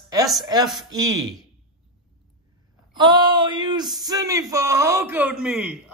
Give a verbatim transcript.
S F E. Oh, you semi-fahokoed me.